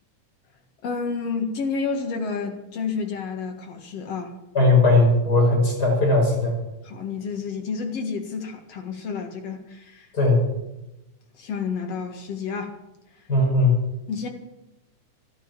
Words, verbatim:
嗯，今天又是这个哲学家的考试啊。欢迎欢迎，我很期待，非常期待。好，你这是已经是第几次尝尝试了？这个对，希望你拿到十级啊。嗯嗯，你先。